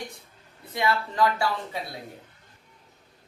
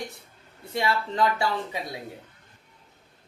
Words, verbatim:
इसे आप note down कर लेंगे।